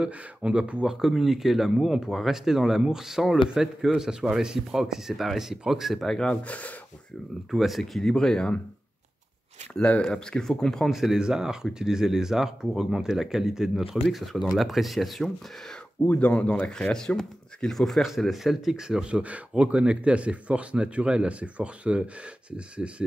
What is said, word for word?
On doit pouvoir communiquer l'amour, on pourra rester dans l'amour sans le fait que ça soit réciproque. Si c'est pas réciproque, c'est pas grave. Tout va s'équilibrer, hein. Là, ce qu'il faut comprendre, c'est les arts, utiliser les arts pour augmenter la qualité de notre vie, que ce soit dans l'appréciation ou dans, dans la création. Ce qu'il faut faire, c'est le celtique, c'est se reconnecter à ses forces naturelles, à ses forces, ses, ses,